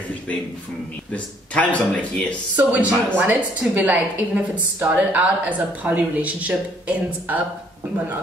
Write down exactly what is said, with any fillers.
everything from me. There's times I'm like, yes. So would you want it to be like, even if it started out as a poly relationship, ends up monogamous?